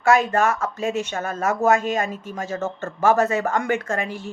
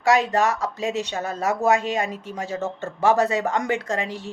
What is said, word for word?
कायदा आपल्या देशाला लागू आहे आणि ती माझ्या डॉक्टर बाबासाहेब आंबेडकरांनी लिहिली